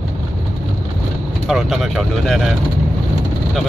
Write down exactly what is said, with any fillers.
ถ้าเราทำแบบชาวเนื้อได้นะ